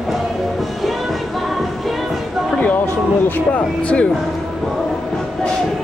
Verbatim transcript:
Pretty awesome little spot too.